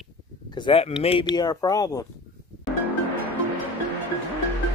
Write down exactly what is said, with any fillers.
Because that may be our problem.